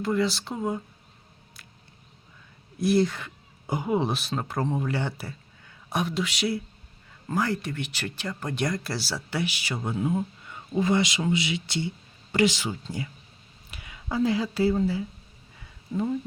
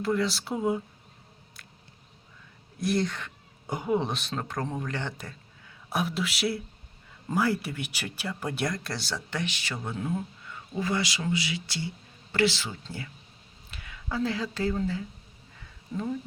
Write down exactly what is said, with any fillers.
Обов'язково їх голосно промовляти, а в душі майте відчуття подяки за те, що воно у вашому житті присутнє. А негативне, ну,